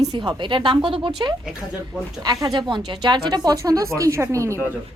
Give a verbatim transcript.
হবে। এটার দাম কত পড়ছে? এক হাজার পঞ্চাশ। যার যেটা পছন্দ স্ক্রিনশট নিয়ে নিবেন।